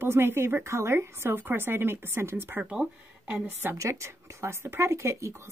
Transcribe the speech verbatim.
Purple's my favorite color, so of course I had to make the sentence purple, and the subject plus the predicate equals